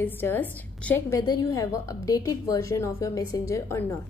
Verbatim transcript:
is just check whether you have an updated version of your Messenger or not.